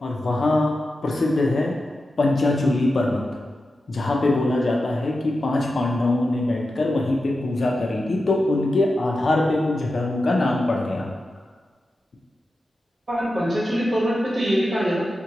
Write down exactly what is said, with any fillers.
और वहाँ प्रसिद्ध है पंचाचूली पर्वत, जहाँ पे बोला जाता है कि पांच पांडवों ने बैठकर वहीं पे पूजा करी थी, तो उनके आधार पे उन जगहों का नाम पड़ गया। हाँ, पंचचूली पर्वत पे तो ये भी कहा गया था